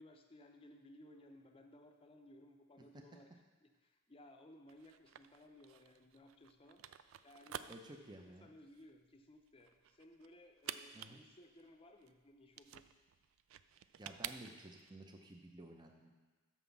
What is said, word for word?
üniversite yani gelin bilgi oynayalım be bende var falan diyorum. Bu bana diyorlar ya oğlum manyak mısın falan diyorlar yani ne yapacağız falan. Yani o çok iyi yani. İnsan özlüyor kesinlikle. Senin böyle e, isteklerin var mı? Bunun iş oldu. Ya ben de çocukluğumda çok iyi bilgi oynardım.